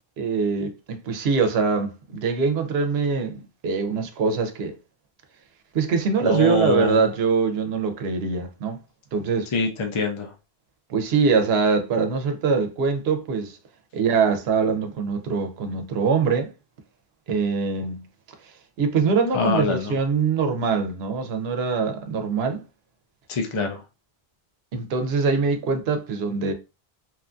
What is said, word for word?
Eh, y pues sí, o sea, llegué a encontrarme eh, unas cosas que, pues que si no las veo, la No, verdad, yo, yo no lo creería, ¿no? Entonces, sí, te entiendo. pues sí, o sea, para no hacerte el cuento, pues ella estaba hablando con otro, con otro hombre. eh, y pues no era una Hola, no. conversación normal, ¿no? O sea, no era normal. Sí, claro. Entonces ahí me di cuenta, pues, donde